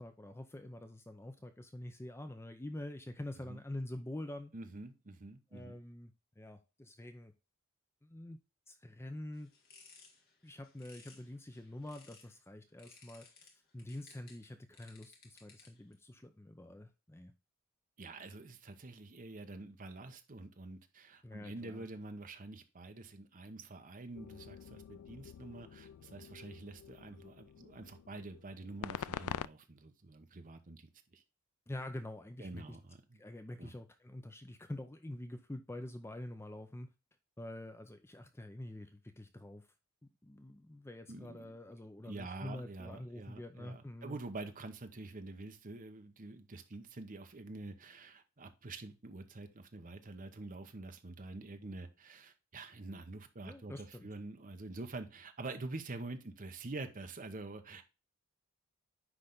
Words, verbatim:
oder hoffe immer, dass es dann ein Auftrag ist, wenn ich sehe, ah, eine E-Mail, ich erkenne das ja dann an den Symbol dann. Mhm, mhm, mhm. Ähm, ja, deswegen mh, trennen. Ich habe eine ich hab ne dienstliche Nummer, das, das reicht erstmal. Ein Diensthandy, ich hätte keine Lust, ein zweites Handy mitzuschleppen überall. Nee. Ja, also ist tatsächlich eher ja dann Ballast und, und am Ja, Ende klar. würde man wahrscheinlich beides in einem vereinen. Du sagst, du hast eine Dienstnummer, das heißt, wahrscheinlich lässt du einfach, einfach beide, beide Nummern auf dem Handy laufen, sozusagen privat und dienstlich. Ja, genau, eigentlich merke Genau. ich, äh, merke ich Ja. auch keinen Unterschied. Ich könnte auch irgendwie gefühlt beides über eine Nummer laufen, weil, also ich achte ja eh nicht wirklich drauf, wer jetzt gerade, also, oder welche Nummer Ja, jetzt gerade ja, angerufen ja, wird, ne? ja. Ja gut, Mhm. wobei du kannst natürlich, wenn du willst, äh, die, das Diensthandy auf irgendeine ab bestimmten Uhrzeiten auf eine Weiterleitung laufen lassen und da in irgendeine, ja, in einen Ja, Anrufbeantworter das stimmt. führen. Also insofern, aber du bist ja im Moment interessiert, dass, also